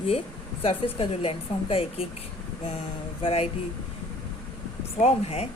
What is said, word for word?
ये सरफेस का जो लैंडफॉर्म का एक एक वैरायटी फॉर्म है